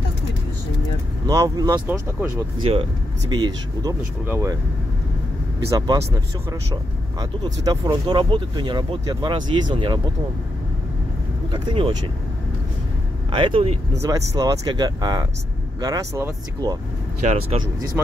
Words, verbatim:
такое движение. Ну, а у нас тоже такое же, вот где тебе едешь. Удобно же, круговое. Безопасно, все хорошо. А тут вот светофор, он то работает, то не работает. Я два раза ездил, не работал он. Ну, как-то не очень. А это называется Салаватская гора, а, гора Салават-Стекло. Сейчас расскажу. Здесь